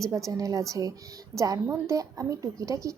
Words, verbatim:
বা চ্যানেল আছে, যার মধ্যে আমি টুকিটাকি